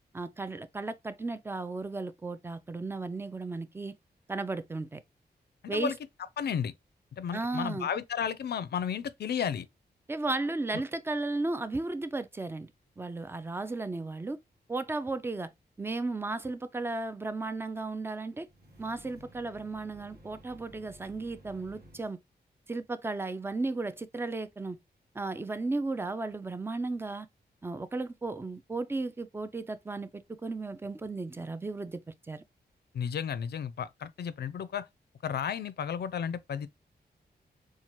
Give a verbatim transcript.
ఆహ్, కళ్ళ కళ్ళకి కట్టినట్టు ఆ ఓరుగల్లు కోట అక్కడున్నవన్నీ గూడా మనకి కనబడుతుంటాయి. అంటే వేయిస్ వాళ్ళకి తపనండి. అంటే మనకి మన ఆ! భావితరాలకి మ మనం ఏంటో తెలియాలి. అంటే వాళ్ళు లలిత కళలను అభివృద్ధి పరిచారండి. వాళ్ళు ఆ రాజులనేవాళ్ళు పోటాపోటీగా మేము మా శిల్పకళ బ్రహ్మాండంగా ఉండాలంటే, మా శిల్పకళ బ్రహ్మాండంగా పోటాపోటీగా సంగీతం, నృత్యం, శిల్పకళ ఇవన్నీ గూడా చిత్రలేఖనం ఆహ్, ఇవన్నీ గూడా వాళ్ళు బ్రహ్మాండంగా ఆహ్, ఒకళ్ళకి పో పోటీకి పోటీ తత్వాన్ని పెట్టుకొని మేము పెంపొందించారు. అభివృద్ధి పరిచారు. నిజంగా. నిజంగా. ప కరెక్ట్‌గా చెప్పారు. ఇప్పుడు ఒక, ఒక రాయిని పగలగొట్టాలంటే పది